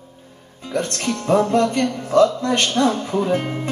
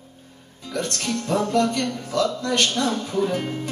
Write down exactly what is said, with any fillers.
Կրծքիդ բամբակ է պատնեշնամ փուրը